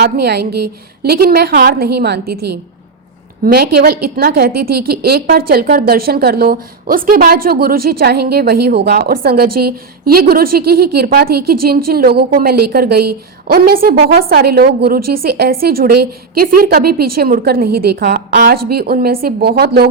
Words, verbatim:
आदमी आएंगे, लेकिन मैं हार नहीं मानती थी। मैं केवल इतना कहती थी कि एक बार चलकर दर्शन कर लो, उसके बाद जो गुरुजी चाहेंगे वही होगा। और संगत जी, ये गुरुजी की ही कृपा थी कि जिन जिन लोगों को मैं लेकर गई उनमें से बहुत सारे लोग गुरुजी से ऐसे जुड़े कि फिर कभी पीछे मुड़कर नहीं देखा। आज भी उनमें से बहुत लोग